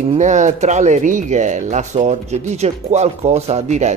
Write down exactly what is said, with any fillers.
In, tra le righe la Sorge dice qualcosa di